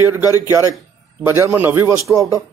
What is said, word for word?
બેરોજગારી ક્યારેક બજારમાં નવી વસ્તુ આવતા